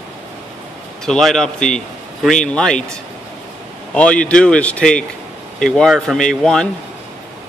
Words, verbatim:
to light up the green light, all you do is take a wire from A one